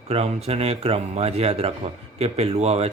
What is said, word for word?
ક્રમ છે ને એ ક્રમમાં જ યાદ રાખવા કે પહેલું આવે